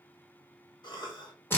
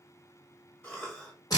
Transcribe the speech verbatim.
(no speech)